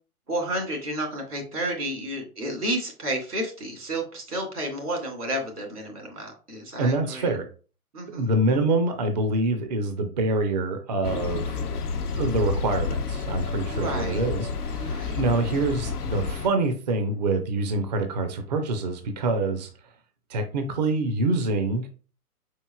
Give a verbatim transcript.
four hundred, you're not gonna pay thirty, you at least pay fifty, still still pay more than whatever the minimum amount is, I And that's agree. fair. Mhm. The minimum, I believe, is the barrier of the requirements. I'm pretty sure is what it Right, is. right. Now, here's the funny thing with using credit cards for purchases because technically using